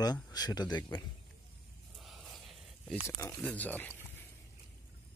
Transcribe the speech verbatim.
সেটা দেখবেন। এই যে আমাদের জাল।